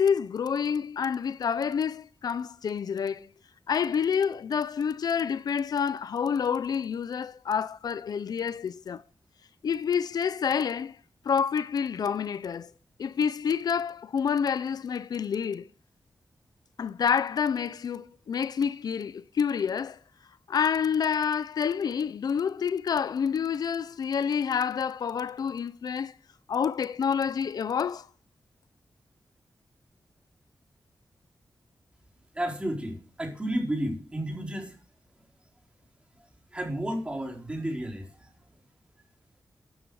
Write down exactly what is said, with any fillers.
is growing, and with awareness comes change, right? I believe the future depends on how loudly users ask for healthier system. If we stay silent, profit will dominate us. If we speak up, human values might be lead. And that the makes you makes me curi- curious. And uh, tell me, do you think uh, individuals really have the power to influence how technology evolves? Absolutely. I truly believe individuals have more power than they realize.